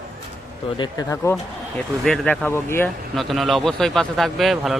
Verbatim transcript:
তো দেখতে থাকো, এ টু জেড দেখাবো গিয়ে। নতুন হলে অবশ্যই পাশে থাকবে। ভালো